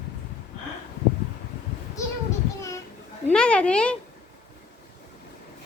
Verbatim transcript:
என்னது அது?